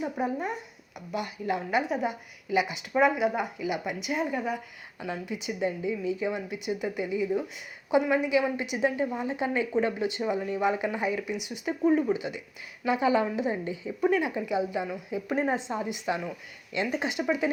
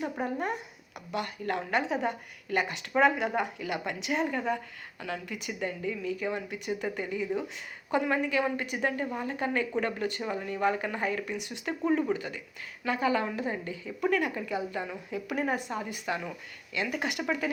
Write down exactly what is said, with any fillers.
అప్పుడల్లా అబ్బా ఇలా ఉండాలి కదా, ఇలా కష్టపడాలి కదా, ఇలా పనిచేయాలి కదా అని అనిపించిద్దండి. మీకేమనిపించిద్దో తెలియదు. కొంతమందికి ఏమనిపించిద్ది అంటే వాళ్ళకన్నా ఎక్కువ డబ్బులు వచ్చే వాళ్ళని, వాళ్ళకన్నా హైయర్ పిన్స్ చూస్తే కుళ్ళు పుడుతుంది. నాకు అలా ఉండదండి. ఎప్పుడు నేను అక్కడికి వెళ్తాను, ఎప్పుడు నేను అది సాధిస్తాను, ఎంత కష్టపడితే